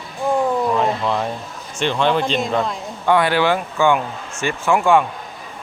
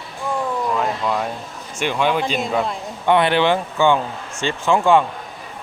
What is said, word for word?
หอยหอยซื้อหอยมากินก่อนเอาให้ได้เบิ้งกล่องสิบสองกล่อง